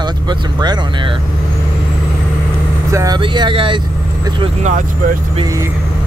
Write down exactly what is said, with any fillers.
Let's put some bread on there. So, but yeah, guys, this was not supposed to be